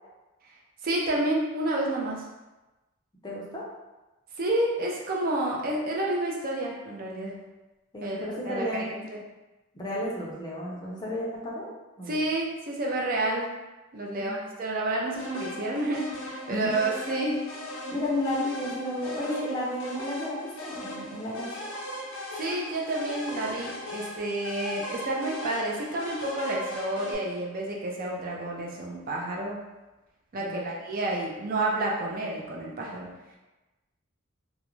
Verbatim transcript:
Sí, también, una vez nomás. ¿Te gustó? Sí, es como, es, es la misma historia, en realidad, Sí, pero el, sí se de la veían caricatura. reales los leones. ¿No se veía padre? ¿O no? Sí, sí se ve real, los leones, pero la verdad no sé cómo lo hicieron, pero sí, Mira, ni la vi, pues, digo, oye, la de Mulan ya la viste, en live action. sí, yo también la vi, este, está muy padre, sí cambia un poco la historia y en vez de que sea un dragón es un pájaro la que la guía y no habla con él, con el pájaro.